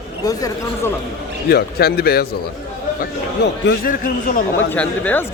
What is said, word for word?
Gözleri kırmızı olan mı? Yok, kendi beyaz olan. Bak. Yok, gözleri kırmızı olan mı? Ama abi? Kendi beyaz